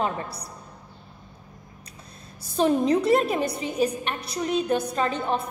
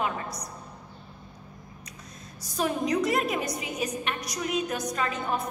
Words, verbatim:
orbits. So nuclear chemistry is actually the study of